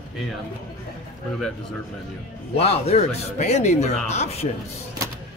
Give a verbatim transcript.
And look at that dessert menu. Wow, they're it's expanding like their options.